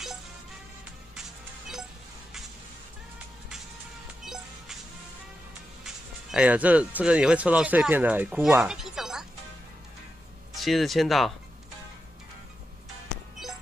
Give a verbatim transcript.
哎呀，这这个也会抽到碎片的，哭啊！七日签到。